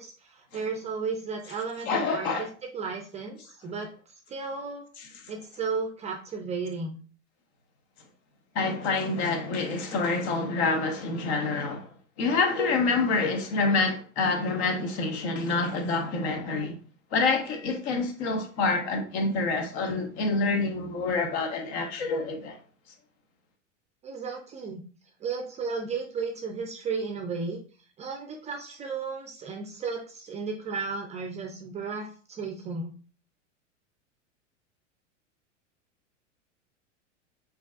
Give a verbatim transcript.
There's always that element of artistic license, but still, it's so captivating. I find that with historical dramas in general, you have to remember it's dramat- uh, dramatization, not a documentary. But I ca- it can still spark an interest on, in learning more about an actual event. Exactly. It's a gateway to history in a way, and the costumes and sets in The Crown are just breathtaking.